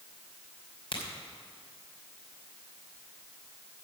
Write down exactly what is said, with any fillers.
(no speech)